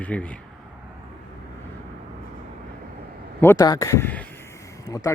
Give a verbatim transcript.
живі. Отак. Отак.